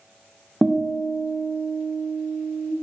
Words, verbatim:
(no speech)